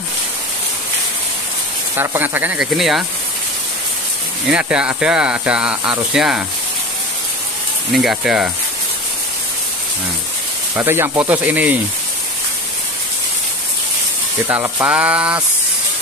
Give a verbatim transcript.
Cara pengecekannya kayak gini ya. Ini ada ada ada arusnya. Ini enggak ada. Nah, berarti yang putus ini. Kita lepas.